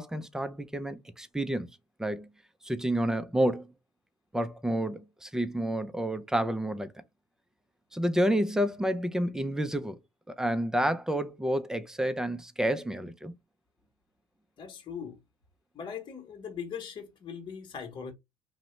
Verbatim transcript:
and start became an experience, like switching on a mode, work mode, sleep mode, or travel mode, like that. So the journey itself might become invisible, and that thought both excites and scares me a little. That's true. But I think the biggest shift will be psychology.